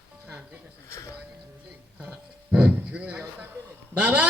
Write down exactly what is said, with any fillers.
बाबा